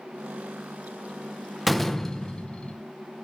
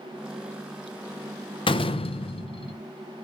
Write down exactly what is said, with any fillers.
(no speech)